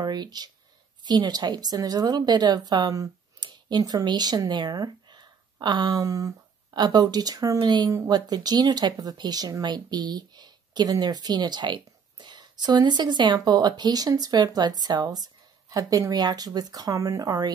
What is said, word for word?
R H phenotypes. And there's a little bit of um, information there um, about determining what the genotype of a patient might be given their phenotype. So in this example, a patient's red blood cells have been reacted with common R H